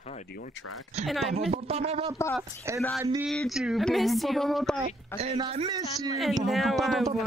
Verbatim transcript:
Hi, do you want to track? And I miss and I need you. I miss you. And I miss you. And now I